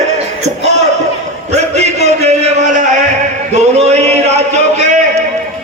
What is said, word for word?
और पृथ्वी को देने वाला है। दोनों ही राज्यों के